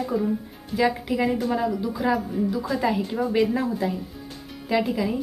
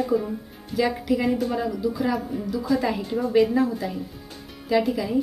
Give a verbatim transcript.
करून ज्या ठिकाणी तुम्हाला दुखरा दुखत आहे किंवा वेदना होत आहे त्या ठिकाणी